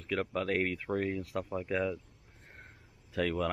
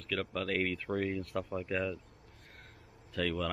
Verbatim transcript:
Get up about eighty-three and stuff like that. Tell you what,